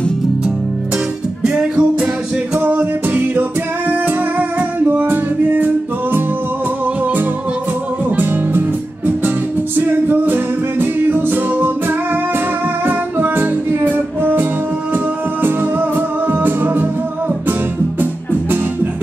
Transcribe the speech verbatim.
Viejo callejón de piropeando al viento, cientos de mendigos sonando al tiempo.